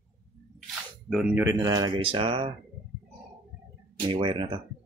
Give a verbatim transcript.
Doon nyo rin nalalagay sa may wire na to.